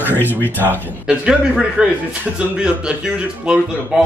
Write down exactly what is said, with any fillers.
crazy we talking? It's gonna be pretty crazy. It's gonna be a, a huge explosion like a ball.